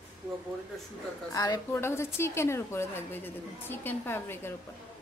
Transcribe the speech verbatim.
পুরো বডিটা সুতার কাজ আর পুরোটা হচ্ছে চিকেনের উপরে থাকবে, এই যে দেখুন চিকেন ফ্যাব্রিকের উপর।